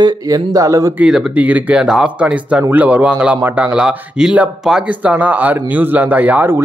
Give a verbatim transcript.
எந்த அளவுக்கு இதை பற்றி இருக்குது, அண்ட் ஆப்கானிஸ்தான் உள்ளே வருவாங்களா மாட்டாங்களா, இல்லை பாகிஸ்தானா ஆர் நியூசிலாந்தா யார்